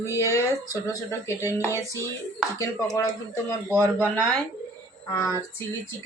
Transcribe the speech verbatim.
ধুয়ে ছোট ছোট কেটে নিয়েছি। চিকেন পকোড়া কিন্তু আমার বর বানায়, আর চিলি চিকেন